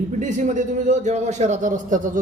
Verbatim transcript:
DPDC मध्ये तुम्ही जो जळगाव शहराचा रस्त्याचा जो